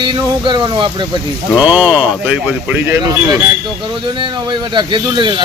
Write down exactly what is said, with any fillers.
એનું શું કરવાનું આપણે પછી? હા તો એ પછી પડી જાય એનું શું તો કરવું જોઈએ ને એનો વહીવટ કીધું ને